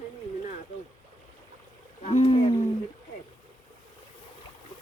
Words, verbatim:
ให้นี่หน้าตรง